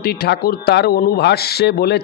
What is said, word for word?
ঠাকুর তার অনুভাষ্যে বলে